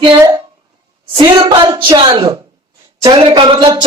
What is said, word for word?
के सिर पर चांद, चंद्र का मतलब